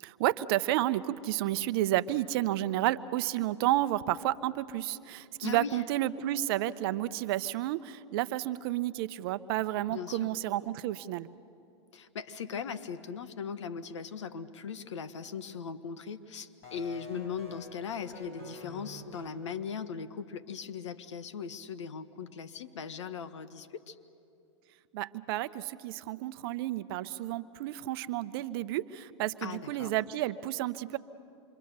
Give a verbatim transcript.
Ouais, tout à fait, hein. Les couples qui sont issus des applis, ils tiennent en général aussi longtemps, voire parfois un peu plus. Ce qui Ah va oui, compter le plus, ça va être la motivation, la façon de communiquer, tu vois, pas vraiment bien sûr. comment on s'est rencontrés au final. Mais c'est quand même assez étonnant finalement que la motivation, ça compte plus que la façon de se rencontrer. Et je me demande dans ce cas-là, est-ce qu'il y a des différences dans la manière dont les couples issus des applications et ceux des rencontres classiques bah, gèrent leurs euh, disputes? Bah, il paraît que ceux qui se rencontrent en ligne, ils parlent souvent plus franchement dès le début, parce que Ah du coup, les d'accord, applis, elles poussent un petit peu